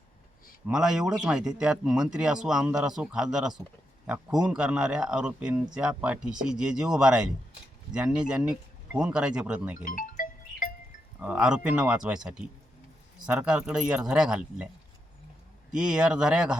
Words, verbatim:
मला एवढंच माहिती आहे, त्यात मंत्री असो, आमदार असो, खासदार असो, या खून करणाऱ्या आरोपींच्या पाठीशी जे जे उभा राहिले, ज्यांनी ज्यांनी खून करायचे प्रयत्न केले आरोपींना वाचवायसाठी, सरकारकडे एरझऱ्या घातल्या, ती एरझऱ्या घा